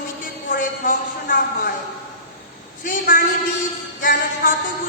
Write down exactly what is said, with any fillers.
ভূমিতে পড়ে ধ্বংস না হয়। সেই বাণীটি যেন শতগুণ